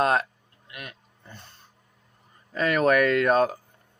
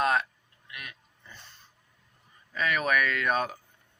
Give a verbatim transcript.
Uh, anyways, uh,